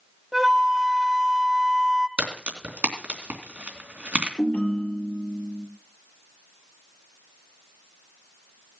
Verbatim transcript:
(no speech)